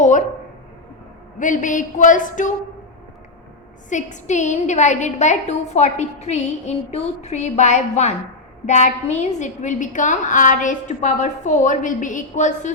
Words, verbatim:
four will be equals to sixteen divided by two hundred forty-three into three by one. That means it will become r raised to power four will be equals to